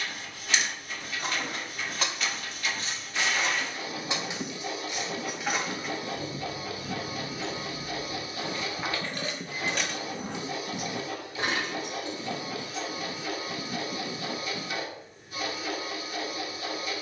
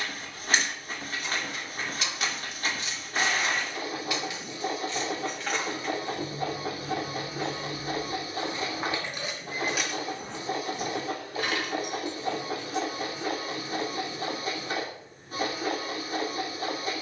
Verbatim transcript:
(no speech)